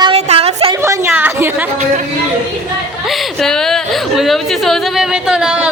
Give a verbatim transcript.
May takot cellphone niya. Belum belum sih, susu bebek tuh